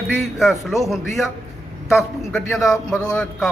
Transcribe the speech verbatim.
ਗੱਡੀ ਸਲੋ ਹੁੰਦੀ ਆ, ਦਸ ਗੱਡੀਆਂ ਦਾ ਮਤਲਬ